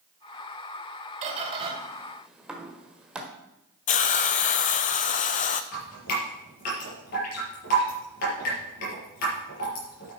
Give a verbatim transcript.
(no speech)